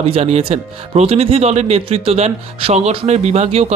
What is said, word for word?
দাবি জানিয়েছেন। প্রতিনিধি দলের নেতৃত্ব দেন সংগঠনের বিভাগীয়